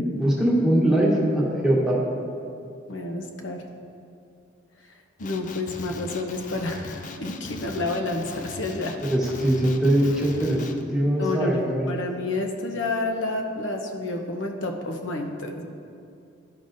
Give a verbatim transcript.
Búscalo como un live at Geopark. Voy a buscar. No, pues más razones para inclinar la balanza hacia allá. Pero es que yo te he dicho que eres Dios. No, no, no. Para mí esto ya la, la subió como el top of mind.